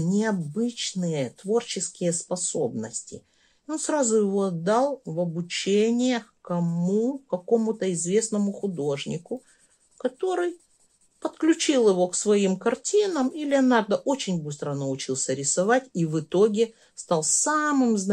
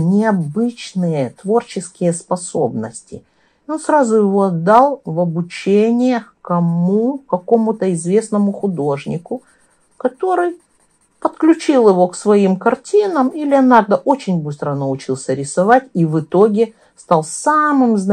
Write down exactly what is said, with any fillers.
необычные творческие способности. И он сразу его отдал в обучение кому? Какому-то известному художнику, который подключил его к своим картинам, и Леонардо очень быстро научился рисовать и в итоге стал самым знаменитым